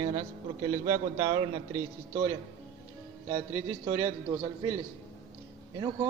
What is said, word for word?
negras, porque les voy a contar una triste historia. La triste historia de dos alfiles. En un juego